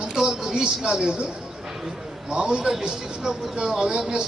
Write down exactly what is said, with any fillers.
అంతవరకు రీచ్ కాలేదు. మామూలుగా డిస్ట్రిక్ట్స్లో కొంచెం అవేర్నెస్